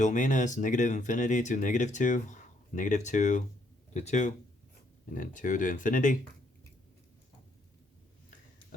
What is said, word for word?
domain is negative infinity to negative two, negative two to two, and then two to infinity.